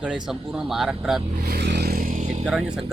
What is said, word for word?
संपूर्ण महाराष्ट्रात शेतकऱ्यांचे संकट